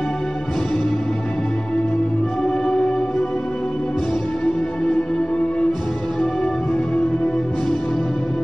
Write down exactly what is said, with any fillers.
(no speech)